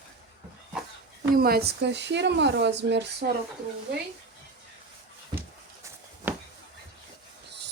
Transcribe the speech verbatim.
Німецька фірма, розмір сорок два.